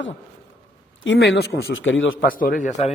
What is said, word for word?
y menos con sus queridos pastores, ya saben,